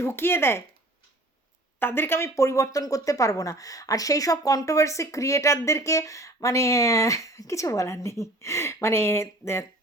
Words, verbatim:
ঢুকিয়ে দেয় তাদেরকে আমি পরিবর্তন করতে পারবো না। আর সেই সব কন্ট্রোভার্সি ক্রিয়েটারদেরকে মানে কিছু বলার নেই, মানে